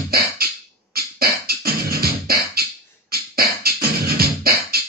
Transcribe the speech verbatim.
(no speech)